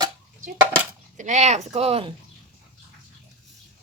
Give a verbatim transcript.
เสร็จแล้วทุกคน